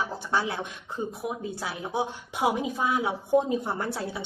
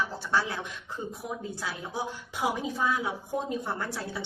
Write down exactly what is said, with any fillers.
ออกจากบ้านแล้วคือโคตรดีใจแล้วก็พอไม่มีฝ้าเราโคตรมีความมั่นใจในการ